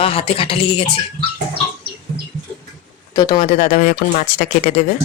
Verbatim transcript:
হাতে কাটা লেগে গেছে। তো তোমাদের দাদাভাই এখন মাছটা কেটে দেবে।